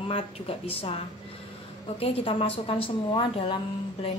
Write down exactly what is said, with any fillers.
mat juga bisa. Oke, kita masukkan semua dalam blender.